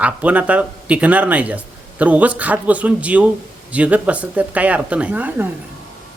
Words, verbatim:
आपण आता टिकणार नाही जास्त, तर उगाच खात बसून जीव जगत बसत त्यात काही अर्थ नाही.